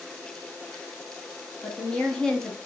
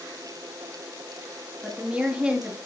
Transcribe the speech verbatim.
But the mere hint of